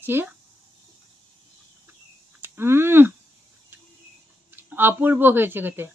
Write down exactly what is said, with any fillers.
কি উম অপূর্ব হয়েছে খেতে।